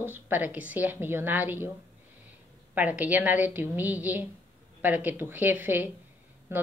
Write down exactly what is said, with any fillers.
para que seas millonario, para que ya nadie te humille, para que tu jefe